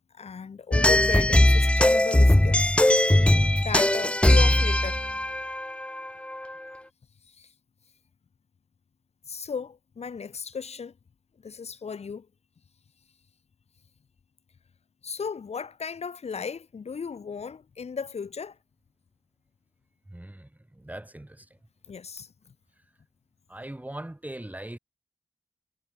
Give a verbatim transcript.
and over building sustainable skills that uh, pay off later. So, my next question, this is for you. So, what kind of life do you want in the future? Hmm, that's interesting. Yes. I want a life